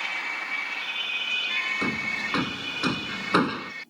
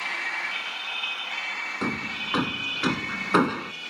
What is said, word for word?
(no speech)